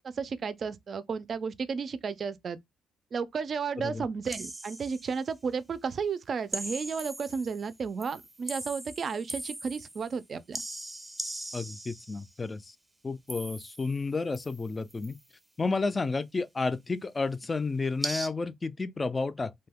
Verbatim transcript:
कसं शिकायचं असतं, कोणत्या गोष्टी कधी शिकायच्या असतात. लवकर जेव्हा बरोबर. समजेल आणि ते शिक्षणाचा पुरेपूर कसा यूज करायचा हे जेव्हा लवकर समजेल ना, तेव्हा म्हणजे असं होतं की आयुष्याची खरी सुरुवात होते आपल्या. अगदीच ना, खरंच. खूप अ, सुंदर असं बोललात तुम्ही. मग मला सांगा, की आर्थिक अडचण निर्णयावर किती प्रभाव टाकते?